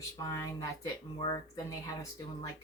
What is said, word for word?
spine that didn't work. Then they had us doing like